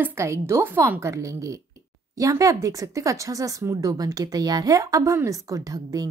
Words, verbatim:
इसका एक dough form कर लेंगे। यहाँ पे आप देख सकते हो कि अच्छा सा स्मूथ डो बन के तैयार है। अब हम इसको ढक देंगे।